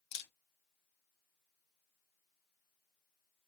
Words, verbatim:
(no speech)